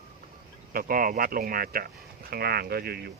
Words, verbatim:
แล้วก็วัดลงมาจากข้างล่างก็อยู่อยู่